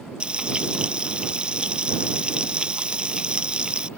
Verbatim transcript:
(no speech)